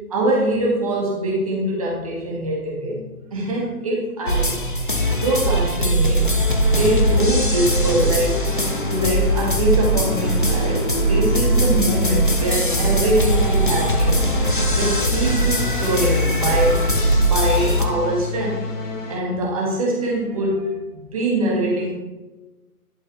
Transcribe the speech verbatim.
Our hero falls victim to temptation yet again. And if I procrastinate, it moves whisper like, like a disappointing child. This is the moment where everything is happening. The team is stolen by, by our strength, and the assistant would be narrating